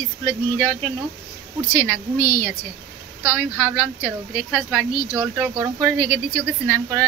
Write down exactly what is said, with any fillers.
স্কুলে নিয়ে যাওয়ার জন্য উঠছে না, ঘুমিয়েই আছে। তো আমি ভাবলাম চলো ব্রেকফাস্ট বানিয়ে জল টল গরম করে রেখে দিচ্ছি ওকে স্নান করার